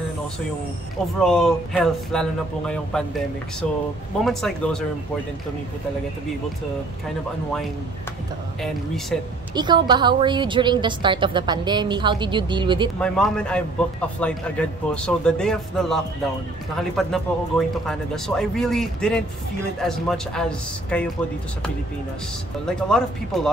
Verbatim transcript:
and also yung overall health, lalo na po ngayong pandemic. So moments like those are important to me po talaga, to be able to kind of unwind and reset. Ikaw ba, how were you during the start of the pandemic? How did you deal with it? My mom and I booked a flight agad po. So the day of the lockdown, nakalipad na po ako going to Canada. So I really didn't feel it as much as kayo po dito sa Pilipinas. Like a lot of people